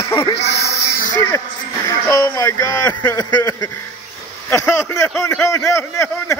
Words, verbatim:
Oh shit! Oh my god! Oh no no no no no!